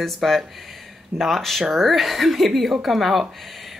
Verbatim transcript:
but not sure. Maybe he'll come out